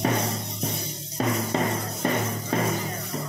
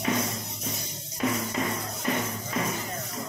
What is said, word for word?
(no speech)